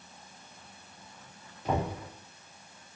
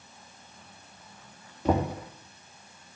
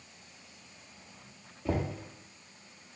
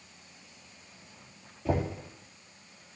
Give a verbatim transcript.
(no speech)